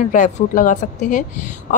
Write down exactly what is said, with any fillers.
Dry fruit लगा सकते हैं। और